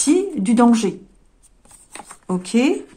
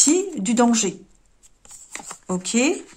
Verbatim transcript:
du danger. Ok.